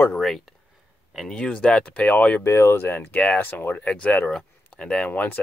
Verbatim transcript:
rate and use that to pay all your bills and gas and what, et cetera. And then once